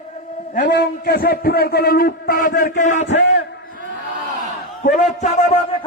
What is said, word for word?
এবং কেশবপুরের কোন লুটতারাদের কেউ আছে? কোন চাঁদাবাজ